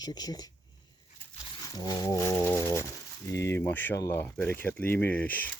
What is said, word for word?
Çek çek. Oo, iyi maşallah, bereketliymiş.